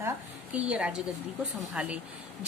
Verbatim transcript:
था कि ये राजगद्दी को संभाले।